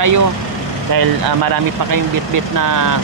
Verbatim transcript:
tayo dahil uh, marami pa kayong bit-bit na